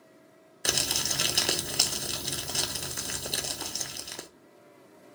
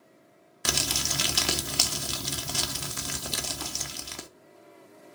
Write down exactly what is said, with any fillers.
(no speech)